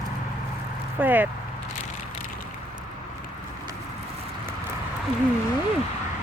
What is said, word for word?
แฝด